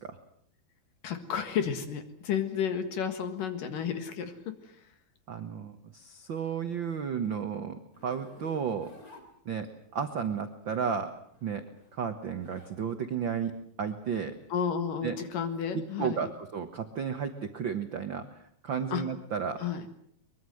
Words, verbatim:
か。かっこいいですね。全然うちはそんなんじゃないですけど。あのそういうのを買うと、ね、朝になったら、ね、カーテンが自動的に開い開いて、ああああ、で、時間で、日光はい。がそうそう、勝手に入ってくるみたいな感じになっあ、たら、はい。